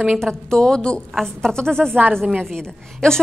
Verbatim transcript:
também para todo, para todas as áreas da minha vida. Eu